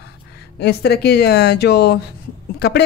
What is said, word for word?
इस तरह के जो कपड़े